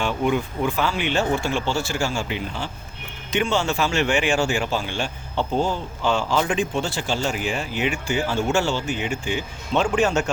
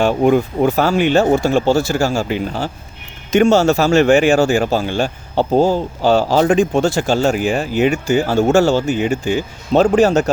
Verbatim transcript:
ஒரு ஒரு ஃபேமிலியில் ஒருத்தங்களை புதைச்சிருக்காங்க அப்படின்னா திரும்ப அந்த ஃபேமிலியில் வேறு யாராவது இறப்பாங்கள்ல. அப்போது ஆல்ரெடி புதைச்ச கல்லறையை எடுத்து அந்த உடலை வந்து எடுத்து மறுபடியும் அந்த